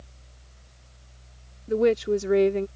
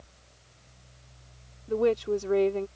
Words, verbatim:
The witch was raving.